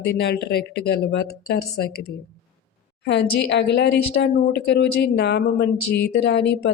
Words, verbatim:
ਦੇ ਨਾਲ ਡਾਇਰੈਕਟ ਗੱਲਬਾਤ ਕਰ ਸਕਦੇ ਹੋ। ਹਾਂਜੀ, ਅਗਲਾ ਰਿਸ਼ਤਾ ਨੋਟ ਕਰੋ ਜੀ। ਨਾਮ ਮਨਜੀਤ ਰਾਣੀ,